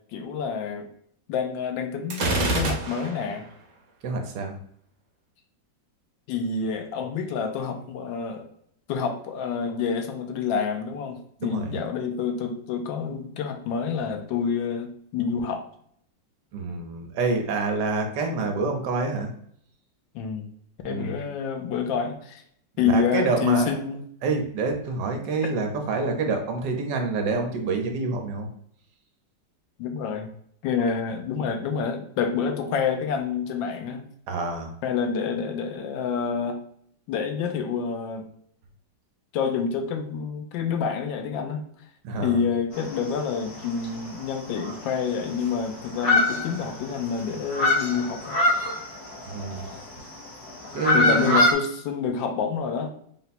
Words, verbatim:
kiểu là đang ờ, đang tính kế hoạch mới nè. Kế hoạch sao? Thì ông biết là tôi học ờ, tôi học ờ, về xong rồi tôi đi làm đúng không? Đúng Thì rồi. dạo đi tôi tôi tôi có kế hoạch mới là tôi ờ, đi du học. Ừm, ê, à là cái mà bữa ông coi á hả? Ừ. Để bữa bữa coi thì Là cái ờ, đợt thì mà, xin. ê, để tôi hỏi cái là có phải là cái đợt ông thi tiếng Anh là để ông chuẩn bị cho cái du học này không? Đúng rồi. Ờ, đúng rồi đúng rồi đó. Đợt bữa tôi khoe tiếng Anh trên mạng á, À, khoe lên để để để ờ, để giới thiệu ờ, cho dùng cho cái cái đứa bạn nó dạy tiếng Anh á. Thì ờ, à, cái đợt đó là ừm, nhân tiện khoe vậy, nhưng mà thực ra mục đích chính là học tiếng Anh là để đi du học á. Thì tại vì là cái tôi xin được học bổng rồi đó.